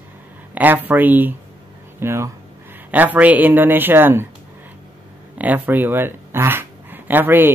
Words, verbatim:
every, you know, every Indonesian, every what, ah, every